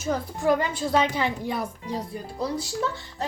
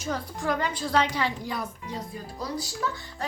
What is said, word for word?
şurası problem çözerken yaz, yazıyorduk. Onun dışında